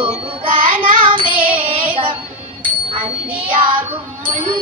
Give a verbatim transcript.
ഗഗനമേഘം അന്തിയാകും